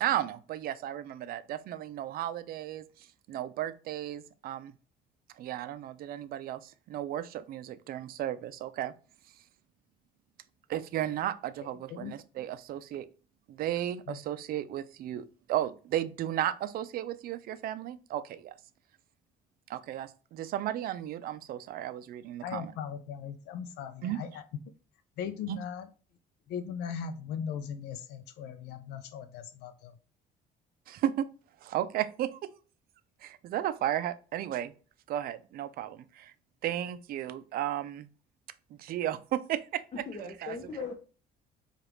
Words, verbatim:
I don't know. But yes, I remember that. Definitely no holidays, no birthdays. Um, yeah, I don't know. Did anybody else? No worship music during service. Okay. If you're not a Jehovah's Witness, they associate they associate with you. Oh, they do not associate with you if you're family? Okay, yes. Okay, yes. Did somebody unmute? I'm so sorry. I was reading the I comment. I apologize. I'm sorry. Mm-hmm. I, I, they do not they do not have windows in their sanctuary. I'm not sure what that's about though. Okay. Is that a fire hat? Anyway, go ahead. No problem. Thank you. Um Gio.